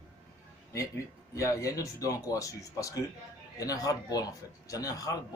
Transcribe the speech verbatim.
Mais il y a, y a une autre vidéo encore à suivre parce que il y en a un ras-le-bol en fait. J'en ai un ras-le-bol.